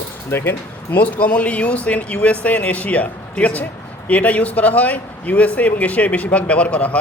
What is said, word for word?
দেখেন most commonly use in USA and Asia, ঠিক আছে? এটা ইউজ করা হয় ইউএসএ এবং এশিয়ায় বেশিরভাগ ব্যবহার করা হয়।